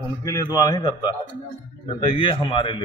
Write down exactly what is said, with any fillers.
उनके लिए दुआ नहीं करता, कहता ये हमारे लिए